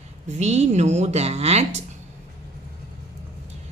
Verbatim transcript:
We know that